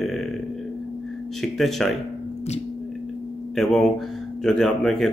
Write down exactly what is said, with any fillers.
শিখতে চাই এবং যদি আপনাকে